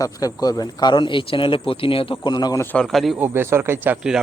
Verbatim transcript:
subscribe করবেন, কারণ এই চ্যানেলে প্রতিনিয়ত কোনো না কোনো সরকারি ও বেসরকারি চাকরির